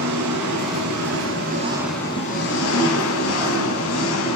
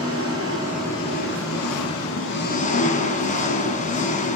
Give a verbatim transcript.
(no speech)